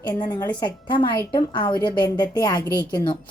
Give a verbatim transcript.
എന്ന് നിങ്ങൾ ശക്തമായിട്ടും ആ ഒരു ബന്ധത്തെ ആഗ്രഹിക്കുന്നു.